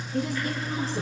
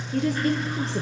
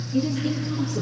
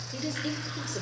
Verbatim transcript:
It is impossible